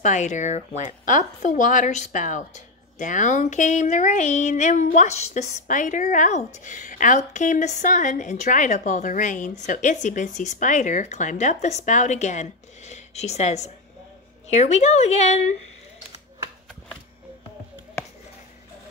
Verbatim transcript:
spider went up the water spout. Down came the rain and washed the spider out. Out came the sun and dried up all the rain. So Itsy Bitsy Spider climbed up the spout again. She says, "Here we go again."